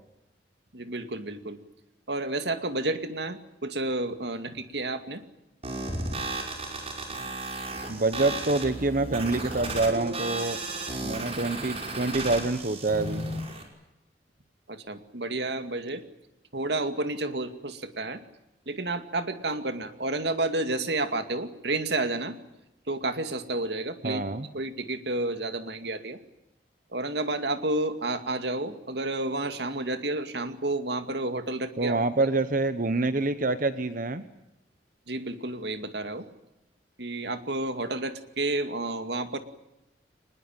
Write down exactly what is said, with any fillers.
जी, बिल्कुल, बिल्कुल। और वैसे आपका बजट कितना है? कुछ अ, नक्की किया है आपने? बजट तो देखिए, मैं फैमिली के साथ जा रहा हूँ तो मैंने ट्वेंटी ट्वेंटी थाउजेंड सोचा है अभी। अच्छा, बढ़िया बजट। थोड़ा ऊपर नीचे हो हो सकता है, लेकिन आप आप एक काम करना, औरंगाबाद जैसे ही आप आते हो ट्रेन से आ जाना, तो काफ़ी सस्ता हो जाएगा। प्लेन हाँ। थोड़ी टिकट ज़्यादा महंगी आती है। औरंगाबाद आप आ, आ जाओ। अगर वहाँ शाम हो जाती है तो शाम को वहाँ पर होटल रख के तो आप। वहाँ पर जैसे घूमने के लिए क्या क्या चीज़ें हैं? जी बिल्कुल, वही बता रहा हूँ कि आप होटल रख के वहाँ पर